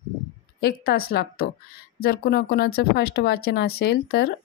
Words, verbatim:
एक तास लागतो. जर कुणाकुणाचं फास्ट वाचन असेल तर